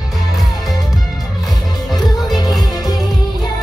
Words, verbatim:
(no speech)